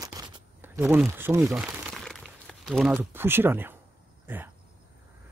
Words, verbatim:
요거는 송이가 요건 아주 부실하네요. 예.